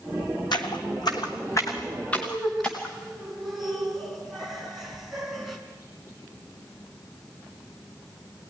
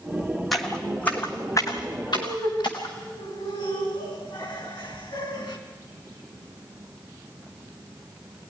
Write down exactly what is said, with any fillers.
(no speech)